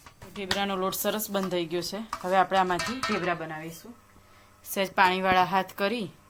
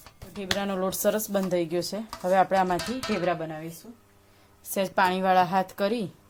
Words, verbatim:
ઢેબરાનો લોટ સરસ બંધાઈ ગયો છે. હવે આપણે આમાંથી ઢેબરા બનાવીશું. સહેજ પાણીવાળા હાથ કરી